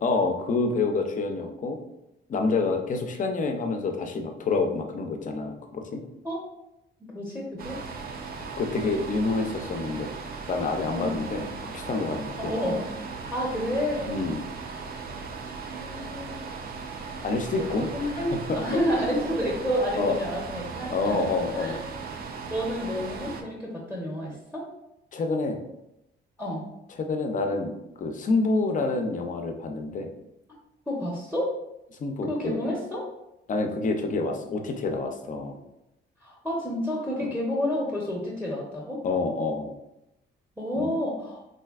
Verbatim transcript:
어, 그 배우가 주연이었고, 남자가 계속 시간 여행하면서 다시 막 돌아오고 막 그런 거 있잖아. 그 뭐지? 어? 뭐지, 그게? 그거 되게 유명했었었는데, 난 아직 안 봤는데, 비슷한 거 같아. 어. 아, 그래? 음, 아닐 수도 있고. 알 수도 있고, 아닐 어, 수도 어, 알았으니까. 어, 어. 너는 뭐 재밌게 봤던 영화 있어? 최근에, 어. 최근에 나는 그 승부라는 영화를 봤는데, 그거 봤어? 그거 승부, 그, 개봉했어? 아니, 그게 저기에 왔어. 오티티에 나왔어. 아, 진짜? 그게 개봉을 하고 벌써 오티티에 나왔다고? 어, 어. 어,